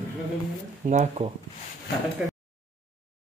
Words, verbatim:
D'accord.